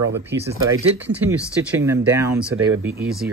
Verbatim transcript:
all the pieces, but I did continue stitching them down so they would be easier